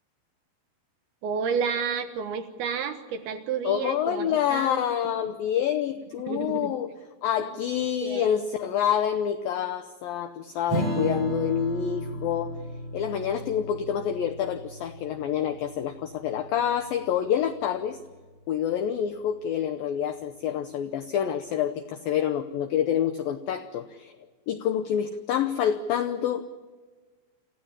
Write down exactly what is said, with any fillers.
Hola, ¿cómo estás? ¿Qué tal tu día? ¿Cómo has estado? Hola, bien, ¿y tú? Aquí Bien. encerrada en mi casa, tú sabes, cuidando de mi hijo. En las mañanas tengo un poquito más de libertad, pero tú sabes que en las mañanas hay que hacer las cosas de la casa y todo. Y en las tardes cuido de mi hijo, que él en realidad se encierra en su habitación. Al ser autista severo no, no quiere tener mucho contacto. Y como que me están faltando